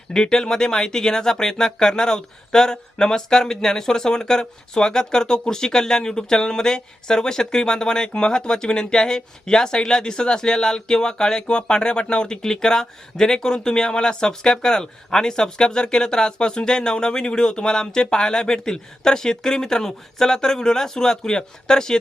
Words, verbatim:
डिटेलमध्ये माहिती घेण्याचा प्रयत्न करणार आहोत। तर नमस्कार, मी ज्ञानेश्वर सवणकर स्वागत करतो कृषी कल्याण यूट्यूब चॅनलमध्ये। सर्व शेतकरी बांधवांना एक महत्त्वाची विनंती आहे, या साईडला दिसत असलेल्या लाल किंवा काळ्या किंवा पांढऱ्या बटनावरती क्लिक करा, जेणेकरून तुम्ही आम्हाला सबस्क्राइब कराल आणि सबस्क्राइब जर केलं तर आजपासून जे नवनवीन व्हिडिओ तुम्हाला आमचे पाहायला भेटतील। तर शेतकरी मित्रांनो, चला तर व्हिडिओला सुरुवात करूया। तर